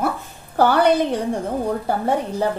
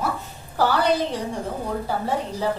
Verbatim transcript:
காலையில் எழுந்ததும் ஒரு டம்ளர் இல்லை